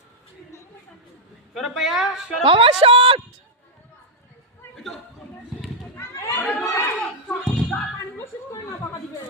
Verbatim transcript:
Power shot!